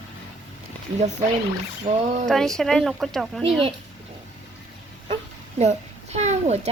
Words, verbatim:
อีลาเฟนตอนนี้ฉันได้นกกระจอกมานี่ไงเดี๋ยวถ้าหัวใจ